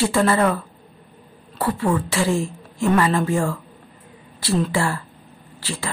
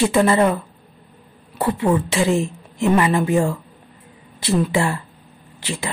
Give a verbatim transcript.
चेतनार खूब ऊर्ध्वरे ए मानवीय चिंता चेतना।